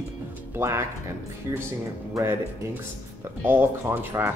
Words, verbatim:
black and piercing red inks that all contrast